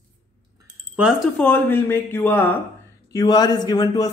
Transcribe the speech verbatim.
First of all, we'll make Q R. Q R is given to us